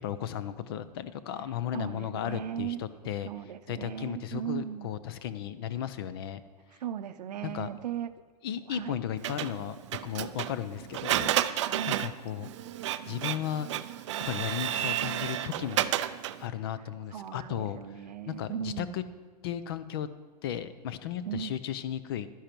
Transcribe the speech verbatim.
ぱりお子さんのことだったりとか、守れないものがあるっていう人って、そうです在宅勤務ってね。すごくうん。こう助けになりますよね。そうですなんね。か、で、いい、いいポインはい。トがいっぱいあるのは僕もわかるんですけど、なんかこう、自分はやっぱりやりにくさを感じる時もあるなと思うんです。そうあなんですよと、なんね。うか自ん。宅っていう環境って、まあ、人によっては集中しにくい